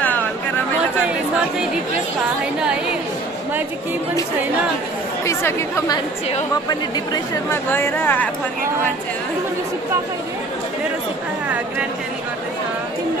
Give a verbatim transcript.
चाहिँ डिप्रेस भएन है, मलाई चाहिँ केही पनि छैन, पिसकेको मान्छे हो म पनि, डिप्रेसनमा गएर फर्केको मान्छे हो। मेरो सुक्खा ग्रान्ड ट्याली गर्दैछ।